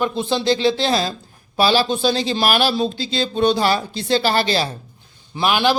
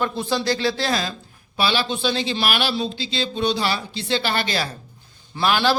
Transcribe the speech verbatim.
पर क्वेश्चन देख लेते हैं। पहला क्वेश्चन है कि मानव मुक्ति के पुरोधा किसे कहा गया है। मानव